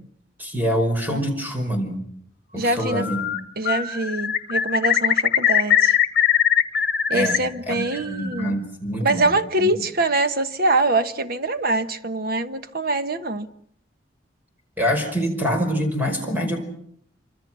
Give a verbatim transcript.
que é o Show de Truman, o Já show vi da na, vida. já vi. Recomendação na faculdade. Esse é É, é bem. mas muito Mas é uma bom. crítica, né, social. Eu acho que é bem dramático, não é muito comédia, não. Eu acho que ele trata do jeito mais comédia